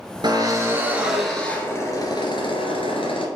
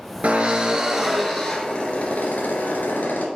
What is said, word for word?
(no speech)